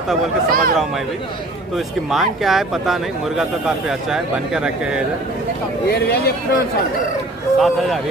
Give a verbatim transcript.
बोल के समझ रहा हूँ मैं भी। तो इसकी मांग क्या है पता नहीं। मुर्गा तो काफ़ी अच्छा है, बन के रखे हैं इधर सात हज़ार